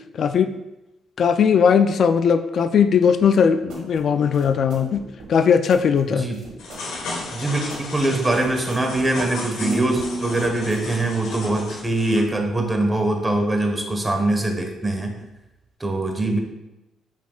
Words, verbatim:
काफ़ी काफ़ी वाइंड सा, मतलब काफ़ी डिवोशनल सा इन्वायरमेंट हो जाता है वहाँ पे, काफ़ी अच्छा फील होता है। जी जी बिल्कुल, इस बारे में सुना भी है मैंने, कुछ वीडियोस वगैरह भी देखे हैं। वो तो बहुत ही एक अद्भुत अनुभव होता होगा जब उसको सामने से देखते हैं। तो जी